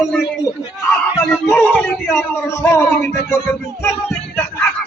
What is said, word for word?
আপনারা সহযোগিতা করবেন প্রত্যেকটা